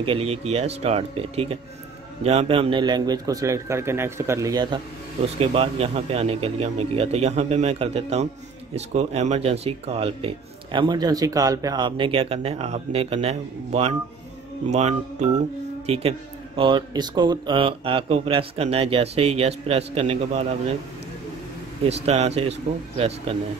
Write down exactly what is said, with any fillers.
के लिए किया है स्टार्ट पे, ठीक है। जहाँ पे हमने लैंग्वेज को सिलेक्ट करके नेक्स्ट कर लिया था, तो उसके बाद यहाँ पे आने के लिए हमने किया, तो यहाँ पे मैं कर देता हूँ इसको एमरजेंसी कॉल पे। एमरजेंसी कॉल पे आपने क्या करना है, आपने करना है वन वन टू, ठीक है। और इसको आपको प्रेस करना है, जैसे ही यस प्रेस करने के बाद आपने इस तरह से इसको प्रेस करना है,